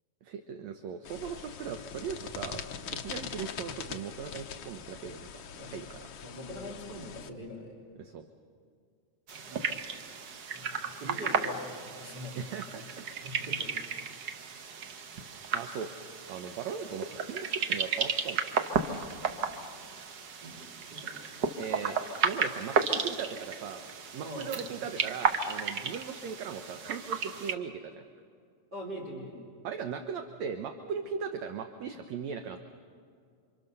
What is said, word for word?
フィうん、そう、ソードのショックだと、とりあえずさ、いきなりフィニッシュの時にモクラが突っ込むだけで入るから。モクラが突っ込むだけでいいのね。うそ。あ、そう。あの、バロネットの先のシステムが変わったんだよ。えー、今までさ、マップで組み立てたらさ、マップ上で組み立てたら、あの、自分の視点からもさ、貫通してピンが見えてたじゃん。あ、見えてる。あれがなくなって、マップにピン立てたらマップにしかピン見えなくなった。